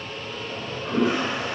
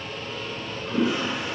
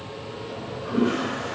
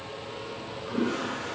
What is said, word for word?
(no speech)